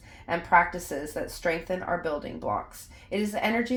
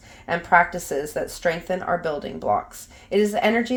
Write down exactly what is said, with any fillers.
and practices that strengthen our building blocks. It is the energy